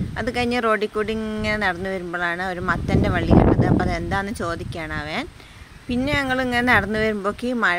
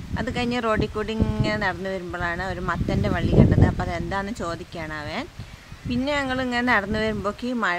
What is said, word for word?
അത് കഴിഞ്ഞ് റോഡിൽ കൂടി ഇങ്ങനെ നടന്നു വരുമ്പോഴാണ് ഒരു മത്തൻ്റെ വള്ളി കണ്ടത്. അപ്പോൾ അതെന്താണെന്ന് ചോദിക്കുകയാണ് അവൻ. പിന്നെ ഞങ്ങൾ ഇങ്ങനെ നടന്നു വരുമ്പോഴേക്ക് മഴ